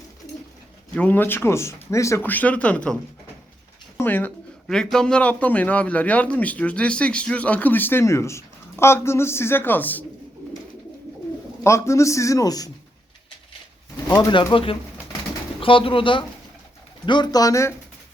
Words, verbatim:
Yolun açık olsun. Neyse kuşları tanıtalım. Reklamları atlamayın abiler. Yardım istiyoruz, destek istiyoruz, akıl istemiyoruz. Aklınız size kalsın. Aklınız sizin olsun. Abiler bakın. Kadroda dört tane